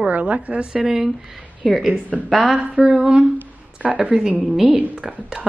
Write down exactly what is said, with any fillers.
where Alexa's sitting. Here is the bathroom. It's got everything you need. It's got a tub.